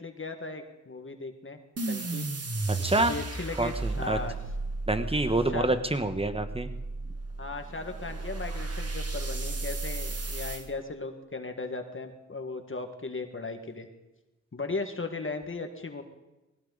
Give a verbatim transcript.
लिए गया था एक मूवी देखने, टंकी। अच्छा, काफी अच्छी लगी। कौन सी? हाँ। अच्छा, डंकी वो तो बहुत शाहरुख अच्छी मूवी है काफी। हाँ, शाहरुख खान की है, माइग्रेशन के ऊपर बनी, कैसे यहाँ इंडिया से लोग कनाडा जाते हैं वो जॉब के लिए, पढ़ाई के लिए। बढ़िया स्टोरी लाइन थी, अच्छी मूवी।